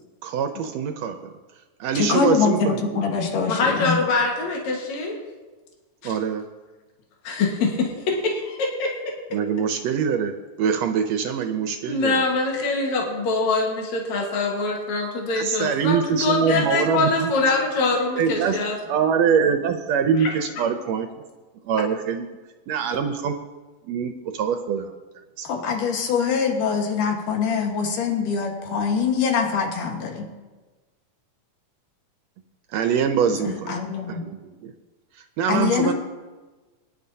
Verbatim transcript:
کار تو خونه کار کنم. علی چه کاری ممکنه تو خونه داشته باشی؟ میخوای جارو برقی بکشی؟ آره. مگه مشکلی داره؟ بخوام بکشم مگه مشکلی داره؟ نه ولی خیلی باحال میشه تصور کنم تو دای سری میکشی تو دای کل خونه رو جارو میکشی. آره نه سری میکشی. آره کمک. آره خیلی. نه الان میخوام اتاق خودم. خب اگه سهیل بازی نکنه حسین بیاد پایین یه نفر کم داریم. علیان بازی میکنه. نه من